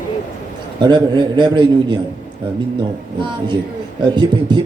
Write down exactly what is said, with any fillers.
랩, 랩, 랩의 유니언, 민노, 이제 피, 피,